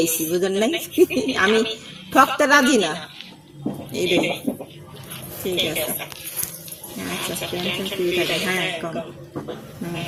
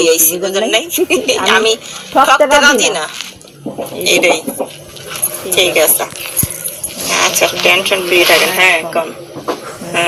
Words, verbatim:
আমি ঠকতে রাজি না, এটাই ঠিক আছে। আচ্ছা টেনশন ফ্রি থাকে। হ্যাঁ কম।